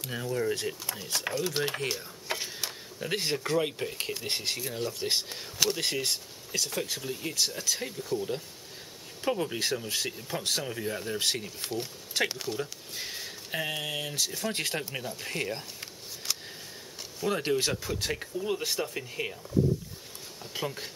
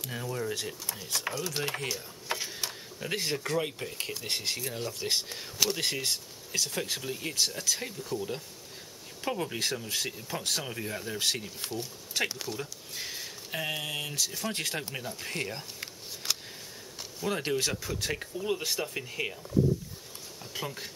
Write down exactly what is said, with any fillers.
Now, where is it? It's over here. Now, this is a great bit of kit. This is, you're going to love this. What this is, it's effectively, it's a tape recorder. Probably some of some of you out there have seen it before. Tape recorder. And if I just open it up here, what I do is I put take all of the stuff in here. I plonk